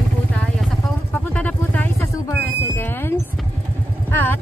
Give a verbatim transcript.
Po tayo. Sa, papunta na po tayo sa Suba Residence. At